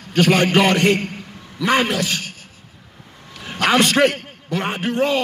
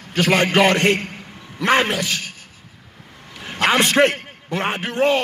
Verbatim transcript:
Just like God hates my mess. I'm straight, but I do wrong.